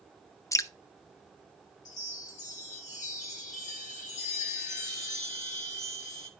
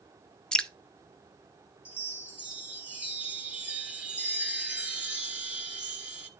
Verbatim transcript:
(no speech)